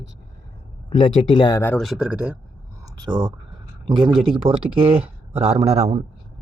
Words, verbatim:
இல்லை ஜெட்டியில் வேறு ஒரு ஷிப் இருக்குது. ஸோ இங்கேருந்து ஜெட்டிக்கு போகிறதுக்கே ஒரு ஆறு மணி நேரம் ஆகும்.